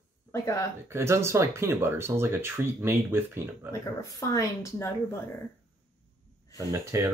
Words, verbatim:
Like a... It doesn't smell like peanut butter. It smells like a treat made with peanut butter. Like a refined nutter butter. A Nutella.